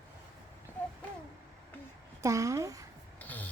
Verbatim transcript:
จ้า